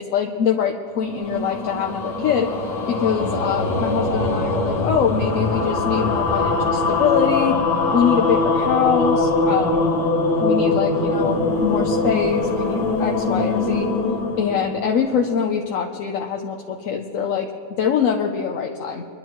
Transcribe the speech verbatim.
it's like the right point in your life to have another kid because uh, my husband and I are like, oh, maybe we just need more financial stability. We need a bigger house. Um, we need like, you know, more space. We need X, Y, and Z. And every person that we've talked to that has multiple kids, they're like, there will never be a right time.